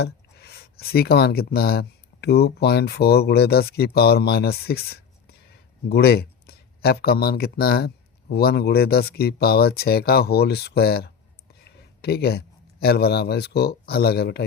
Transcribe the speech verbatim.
सी का मान कितना है टू पॉइंट फोर गुणे दस की पावर माइनस सिक्स गुणे एफ का मान कितना है वन गुणे दस की पावर छः का होल स्क्वायर। ठीक है, एल बराबर, इसको अलग है बेटा।